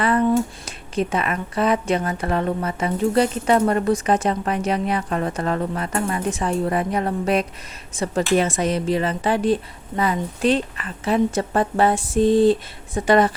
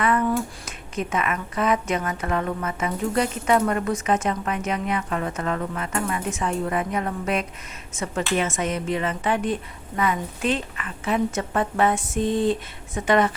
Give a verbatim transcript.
kita angkat, jangan terlalu matang juga kita merebus kacang panjangnya. Kalau terlalu matang nanti sayurannya lembek, seperti yang saya bilang tadi, nanti akan cepat basi. Setelah